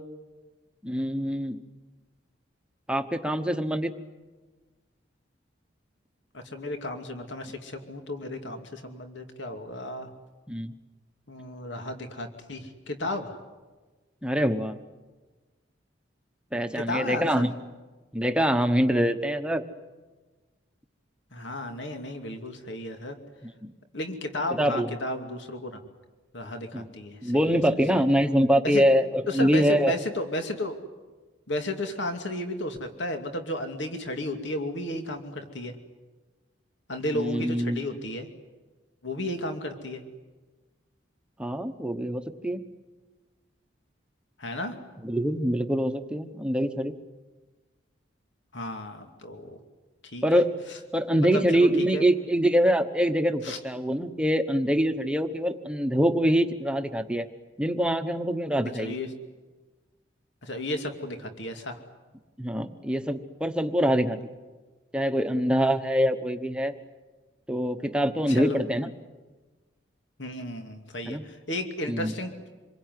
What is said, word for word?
हम्म, आपके काम से संबंधित। अच्छा, मेरे काम से, मतलब मैं शिक्षक हूँ तो मेरे काम से संबंधित क्या होगा? हम्म। अ, राह दिखाती किताब। अरे वाह, पहचान गए, किताब है देखा हम। आंसर। देखा, हम हिंट दे देते हैं सर। हाँ, नहीं नहीं, बिल्कुल सही है सर। हम्म, लेकिन किताब, किताब हाँ, ही है। किताब दूसरों को राह राह हाँ, दिखाती है, बोल सही नहीं है सर, पाती ना, सही ना है। ही सुन पाती वैसे है और तो सर, अंधी वैसे है। वैसे तो वैसे तो वैसे तो इसका आंसर ये भी तो हो सकता है, मतलब जो अंधे की छड़ी होती है वो भी यही काम करती है। अंधे लोगों की जो हम्म, छड़ी होती है वो भी यही काम करती है हाँ, वो भी हो सकती है। है ना? बिल्कुल बिल्कुल हो सकती है, अंधे की छड़ी। हाँ तो ठीक पर है। पर अंधे की मतलब छड़ी चलो ठीक नहीं, है। एक एक जगह पे एक जगह रुक सकता है वो ना, कि अंधे की जो छड़ी है वो केवल अंधों को ही राह दिखाती है। जिनको आंख है उनको क्यों राह अच्छा दिखाएगी? ये अच्छा ये सबको दिखाती है ऐसा? हाँ, ये सब पर सबको राह दिखाती है, चाहे कोई अंधा है या कोई भी है। तो किताब तो अंधे भी चलो। पढ़ते हैं ना, हम्म, सही है है। ना। एक हम्म। इंटरेस्टिंग